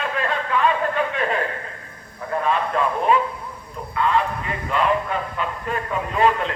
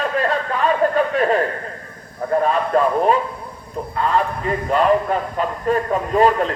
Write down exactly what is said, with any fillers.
बेहद चाव से चलते हैं। अगर आप चाहो तो आपके गांव का सबसे कमजोर दलित